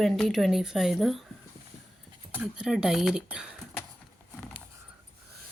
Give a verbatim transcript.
twenty twenty ಫೈವ್ದು ಈ ಥರ dairy